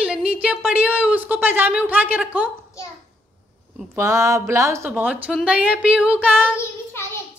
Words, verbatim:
नीचे पड़ी हुई उसको पजामे उठा के रखो। क्या? वाह, ब्लाउज तो बहुत सुंदर है पीहू का। ये भी सारे